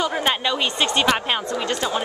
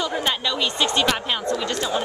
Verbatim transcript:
children that know he's sixty-five pounds, so we just don't want to